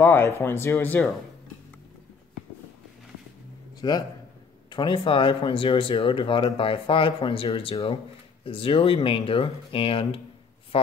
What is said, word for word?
five point zero zero. See that? twenty-five point zero zero divided by five point zero zero is zero remainder and